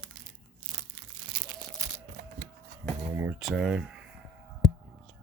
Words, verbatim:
One more time.